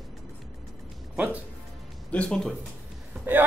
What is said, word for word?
Quanto? dois ponto oito.